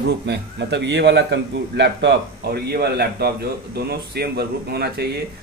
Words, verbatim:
Group में, मतलब ये वाला कंप्यूटर लैपटॉप और ये वाला लैपटॉप जो दोनों सेम वर्क ग्रुप में होना चाहिए।